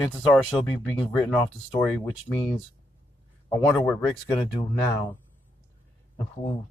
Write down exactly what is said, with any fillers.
chances are she'll be being written off the story, which means I wonder what Rick's going to do now and who